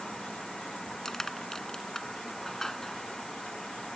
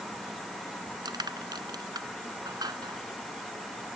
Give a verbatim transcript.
(no speech)